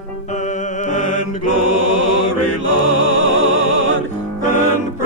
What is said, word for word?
And glory, Lord, and